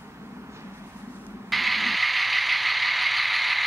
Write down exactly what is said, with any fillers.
(no speech)